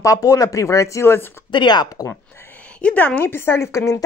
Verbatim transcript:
попона превратилась в тряпку. И да, мне писали в комментариях,